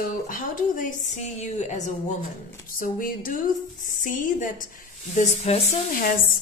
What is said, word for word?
So how do they see you as a woman? So we do see that this person has